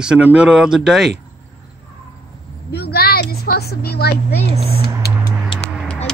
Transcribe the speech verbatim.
It's in the middle of the day. You guys, it's supposed to be like this.